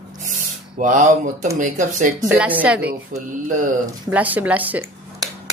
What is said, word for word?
wow మొత్తం makeup set blush అది full blush blush